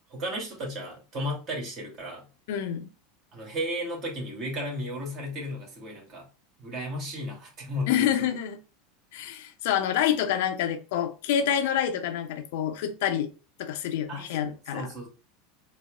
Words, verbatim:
他の人たちは止まったりしてるから、うん。あの、閉園の時に上から見下ろされてるのがすごいなんか、羨ましいなって思ってるんですよ。そう、あの、ライトかなんかで、こう、携帯のライトかなんかでこう、振ったりとかするよね、あ、部屋かそうら。そう。